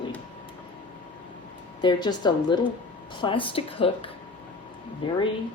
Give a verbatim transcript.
They're just a little plastic hook, very